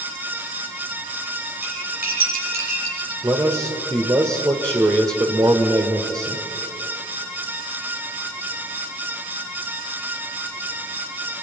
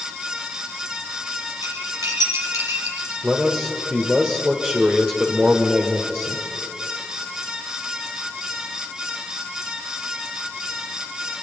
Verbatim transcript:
Let us be less luxurious but more magnificent.